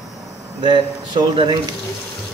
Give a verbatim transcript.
the soldering